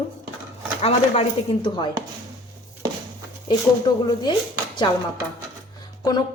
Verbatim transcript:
আমাদের বাড়িতে কিন্তু হয় এই কৌটোগুলো দিয়েই চাল মাপা। কোনো